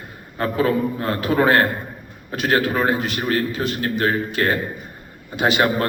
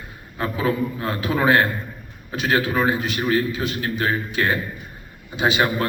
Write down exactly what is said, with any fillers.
포럼 토론회, 주제 토론을 해주실 우리 교수님들께 다시 한번